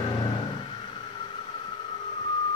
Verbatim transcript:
(no speech)